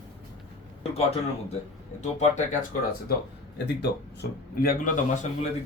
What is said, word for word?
কটনের মধ্যে দোপাট্টা কাজ করা আছে। তো এদিক দাও, সব ইয়াগুলো দাও, মাশালগুলো এদিক